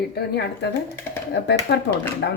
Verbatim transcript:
ഇട്ട് ഇനി അടുത്തത് പെപ്പർ പൗഡർ ഉണ്ടാവും.